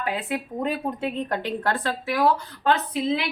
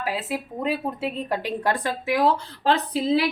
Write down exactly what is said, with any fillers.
आप ऐसे पूरे कुर्ते की कटिंग कर सकते हो और सिलने